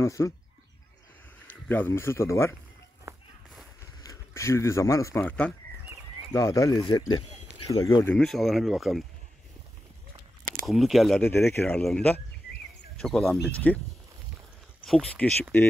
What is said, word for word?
Nasıl? Biraz mısır tadı var. Pişirildiği zaman ıspanaktan daha da lezzetli. Şurada gördüğümüz alana bir bakalım. Kumluk yerlerde, dere kenarlarında çok olan bitki. Fuchs